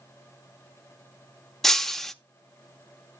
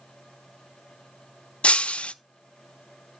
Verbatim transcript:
(no speech)